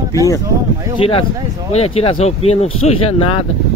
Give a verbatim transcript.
sopinha. Tira, olha, tira as roupinhas, não suja nada.